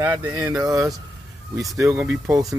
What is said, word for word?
At the end of us, we still gonna be posting